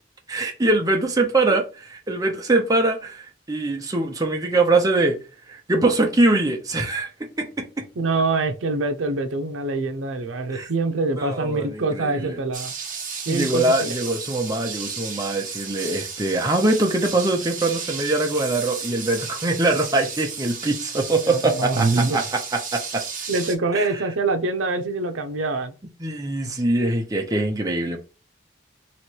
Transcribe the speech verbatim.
Y el Beto se para, el Beto se para y su, su mítica frase de ¿qué pasó aquí, oye? No, es que el Beto, el Beto es una leyenda del barrio. Siempre le No, pasan mil man, cosas a ese increíble. pelado. Y Mil llegó, cosas la, que le llegó su mamá, llegó su mamá a decirle, este, ah, Beto, ¿qué te pasó? Estoy esperando hace media hora con el arroz. Y el Beto con el arroz ahí en el piso. pasan. Le tocó regresarse a la tienda a ver si se lo cambiaban. Sí, sí, es que, es que es increíble.